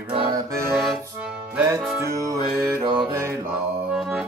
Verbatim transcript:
Rabbits, let's do it all day long.